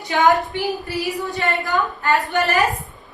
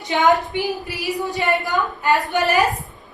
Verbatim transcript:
charge भी increase हो जाएगा एज वेल एज